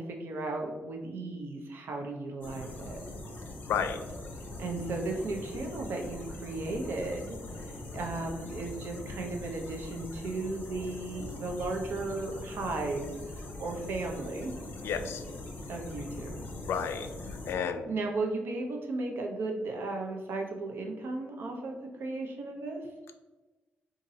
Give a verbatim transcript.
figure out with ease how to utilize it. Right. And so this new channel that you created um, is just kind of an addition to the, the larger hive or family. Yes. Of YouTube. Right. And now, will you be able to make a good, um, sizable income off of the creation of this?